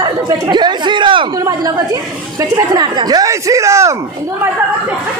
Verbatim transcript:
Jai Sriram. Jai Sriram.